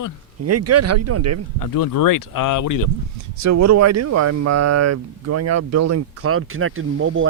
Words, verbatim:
Hey, good. How you doing, David? I'm doing great. Uh, what do you do? So what do I do? I'm uh, going out building cloud-connected mobile